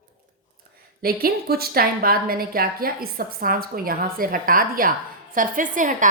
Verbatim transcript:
लेकिन कुछ टाइम बाद मैंने क्या किया, इस सब्सटेंस को यहाँ से हटा दिया, सरफेस से हटा